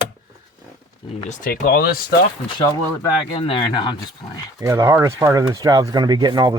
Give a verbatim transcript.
You just take all this stuff and shovel it back in there. No, I'm just playing. Yeah, the hardest part of this job is going to be getting all the